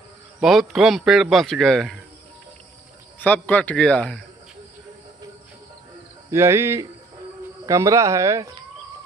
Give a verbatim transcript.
बहुत कम पेड़ बच गए हैं, सब कट गया है। यही कमरा है